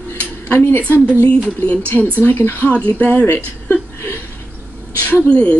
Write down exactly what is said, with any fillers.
I mean, it's unbelievably intense and I can hardly bear it. Trouble is,